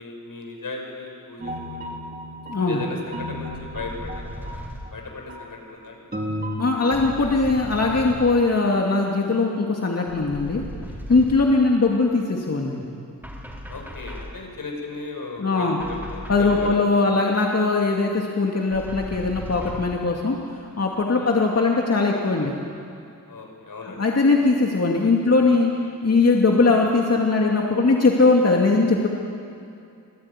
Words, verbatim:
మీ నిజాయితీని ప్రూవ్ చేసుకొని అవును. ఏదైనా సంఘటన నుంచి బయటపడ్డారా? బయటపడ్డ సంఘటన ఉందా అండి? ఆ! అలా ఇంకోటి అలాగే ఇంకో ఆహ్, నా జీవితంలో ఇంకో సంఘటన ఉందండి. ఇంట్లో నేను డబ్బులు తీసేసేవాడినండి. ఓకే. అంటే చిన్న చిన్నయి ఒక ఆ! రూ. పది రూపాయలు రూ. అలాగే నాకు ఏదైతే స్కూలుకెళ్ళినప్పుడు నాకేదైనా పాకెట్ మనీ కోసం అప్పట్లో రూ. పది అంటే చాలా ఎక్కువండి. ఓకే. అవునండి. అయితే నేను తీసేసేవాడిని. ఇంట్లోని ఈ డబ్బులు ఎవరు తీశారని అడిగినప్పుడు కూడా నేను చెప్పేవాడిని కాదు. నిజం చెప్పే